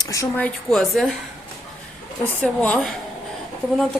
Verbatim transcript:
що мають кози. Ось цього. То воно так